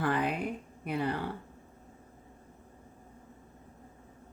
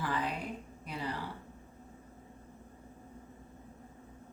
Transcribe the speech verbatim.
high, you know.